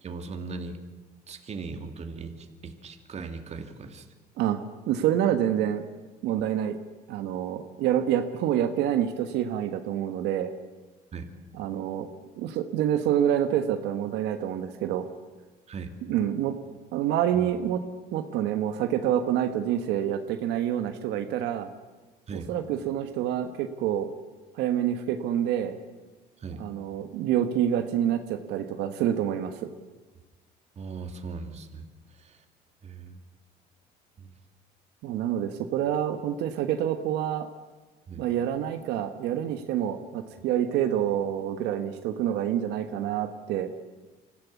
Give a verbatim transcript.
でもそんなに月に本当に いっかいにかいとかですね。あ、それなら全然問題ない。あのややほぼやってないに等しい範囲だと思うので、はい、あの全然それぐらいのペースだったら問題ないと思うんですけど、はい、うん、もあの周りにももっとね、もう酒タバコないと人生やっていけないような人がいたら、はい、おそらくその人は結構早めに老け込んで、はい、あの病気がちになっちゃったりとかすると思います。ああ、そうなんですね。まあ、なのでそこら本当に酒タバコは、まあ、やらないかやるにしても、まあ、付き合い程度ぐらいにしておくのがいいんじゃないかなって